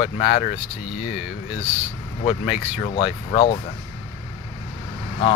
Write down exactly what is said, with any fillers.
What matters to you is what makes your life relevant.